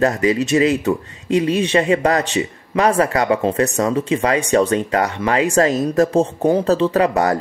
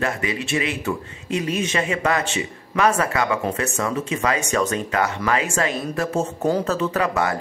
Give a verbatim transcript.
dar dele direito, e Lígia rebate, mas acaba confessando que vai se ausentar mais ainda por conta do trabalho.